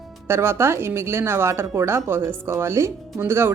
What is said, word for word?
తర్వాత ఈ మిగిలిన వాటర్ కూడా పోసేసుకోవాలి. ముందుగా